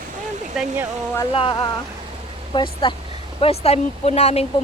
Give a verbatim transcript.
Ayan, tignan niyo, oh, ala, first time, first time po namin pumunta.